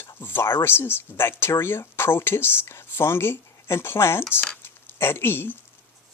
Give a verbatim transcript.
viruses, bacteria, protists, fungi, and plants at E.